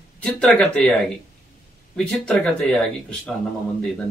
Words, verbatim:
ಚಿತ್ರಕಥೆಯಾಗಿ ವಿಚಿತ್ರಕಥೆಯಾಗಿ ಕೃಷ್ಣ ನಮ್ಮ ಮುಂದೆ ಇದನ್ನು